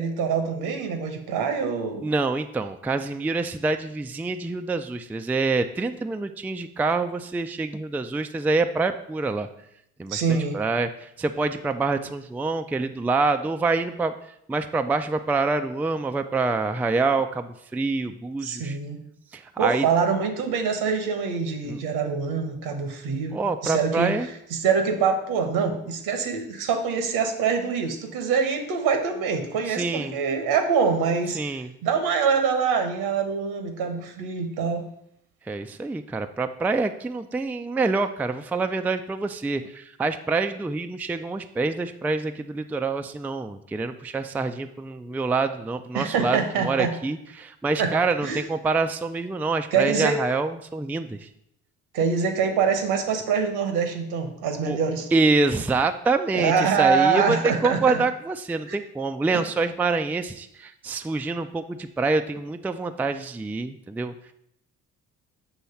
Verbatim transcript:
Litoral também, negócio de praia? Ou... Não, então, Casimiro é cidade vizinha de Rio das Ostras. É trinta minutinhos de carro, você chega em Rio das Ostras, aí é praia pura lá. Tem bastante Sim. praia. Você pode ir para Barra de São João, que é ali do lado, ou vai indo pra, mais para baixo, vai para Araruama, vai para Arraial, Cabo Frio, Búzios. Sim. Pô, aí... Falaram muito bem dessa região aí, de, de Araruama, Cabo Frio. Ó, pra disseram praia... Que, disseram que, pra, pô, não, esquece só conhecer as praias do Rio. Se tu quiser ir, tu vai também. Tu conhece Sim. porque é bom, mas Sim. dá uma olhada lá, em Araruama, em Cabo Frio e tal. É isso aí, cara. Pra praia aqui não tem melhor, cara. Vou falar a verdade pra você. As praias do Rio não chegam aos pés das praias daqui do litoral, assim, não. Querendo puxar sardinha pro meu lado, não. Pro nosso lado, que mora aqui. Mas, cara, não tem comparação mesmo, não. As Quer praias dizer... de Arraial são lindas. Quer dizer que aí parece mais com as praias do Nordeste, então. As melhores. Exatamente. Ah. Isso aí eu vou ter que concordar com você. Não tem como. Lençóis maranhenses, fugindo um pouco de praia, eu tenho muita vontade de ir, entendeu?